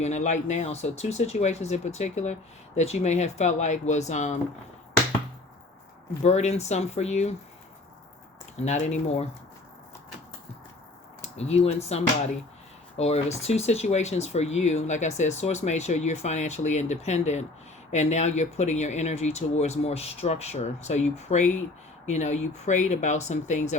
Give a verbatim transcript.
in a light now. So two situations in particular that you may have felt like was um, burdensome for you. Not anymore. You and somebody. Or it was two situations for you. Like I said, Source made sure you're financially independent. And now you're putting your energy towards more structure. So you prayed, you know, you prayed about some things that